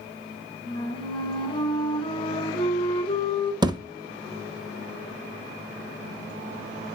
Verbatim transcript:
(no speech)